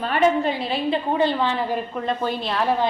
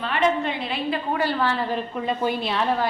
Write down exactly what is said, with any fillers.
மாடங்கள் நிறைந்த கூடல் மாநகருக்குள்ள போய் நீ ஆலவாய்